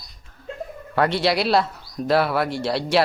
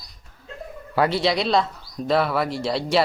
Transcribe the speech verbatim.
વાગી જા કેટલા દસ વાગી જા અગિયાર